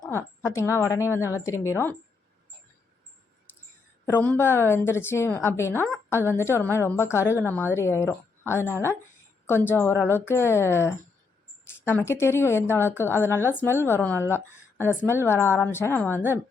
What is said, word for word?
பார்த்திங்களா உடனே வந்து நல்லா திரும்பிடும். ரொம்ப வெந்துருச்சு அப்படின்னா அது வந்துட்டு ஒரு மாதிரி ரொம்ப கருகுன மாதிரி ஆயிரும். அதனால் கொஞ்சம் ஓரளவுக்கு நமக்கே தெரியும் எந்த அளவுக்கு அது நல்லா ஸ்மெல் வரும். நல்லா அந்த ஸ்மெல் வர ஆரம்பித்தா நம்ம வந்து